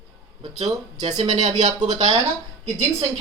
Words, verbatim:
बच्चों जैसे मैंने अभी आपको बताया ना कि जिन संख्या